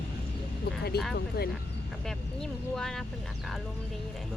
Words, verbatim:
บุคลิกของเพิ่นแบบยิ้มหัวนะเพิ่นก็อารมณ์ดีเลย